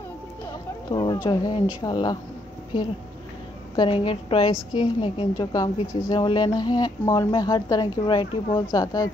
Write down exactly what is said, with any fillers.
तो जो है इंशाल्लाह फिर करेंगे ट्वाइस की। लेकिन जो काम की चीज़ें वो लेना है। मॉल में हर तरह की वैरायटी बहुत ज़्यादा